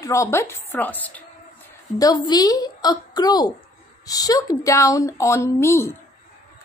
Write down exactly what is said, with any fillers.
Robert Frost. The way a crow shook down on me.